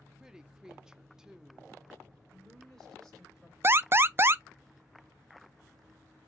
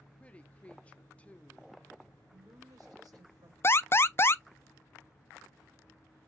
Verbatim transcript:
Pretty creature, too. A room was distant from